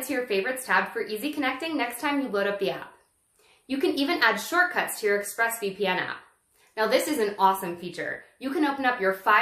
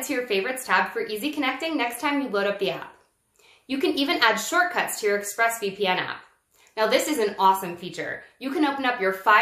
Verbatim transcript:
to your favorites tab for easy connecting next time you load up the app. You can even add shortcuts to your ExpressVPN app. Now this is an awesome feature. You can open up your five